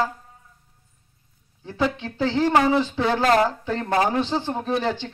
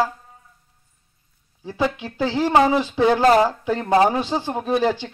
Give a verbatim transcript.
इथं कितीही माणूस पेरला तरी माणूसच उगवेल याची